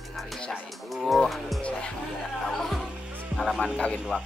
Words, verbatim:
Dengan Risa itu saya tahu pengalaman kawin dua